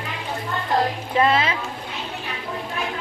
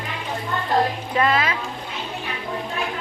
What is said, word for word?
Dạ.